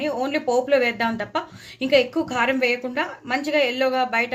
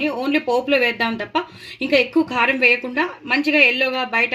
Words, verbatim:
only పోపులో వేద్దాం తప్ప ఇంకా ఎక్కువ కారం వేయకుండా మంచిగా ఎల్లోగా బయట